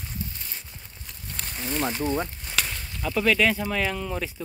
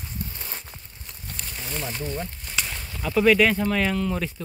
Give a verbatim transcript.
Ini madu kan. Apa bedanya sama yang Morris tuh?